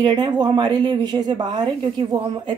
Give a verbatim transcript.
period है वो हमारे लिए विषय से बाहर है, क्योंकि वो हम